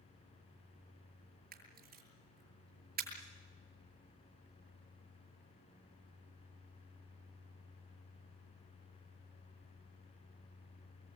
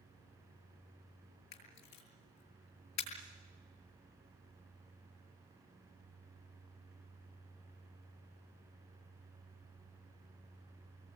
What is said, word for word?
(no speech)